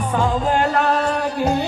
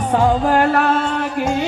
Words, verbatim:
सावला